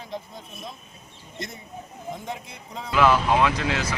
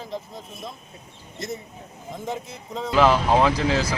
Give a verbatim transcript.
కలిసిమెలిసి ఉందాం. ఇది అందరికీ కుల అవాంఛనీయ